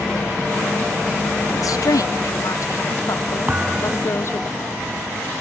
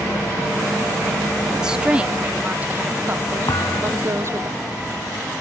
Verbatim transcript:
"It's strange," remarked Anne thoughtfully, "about a girl's rebellion.